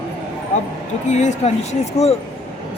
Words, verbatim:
अब जो कि ये ट्रांजिशन इसको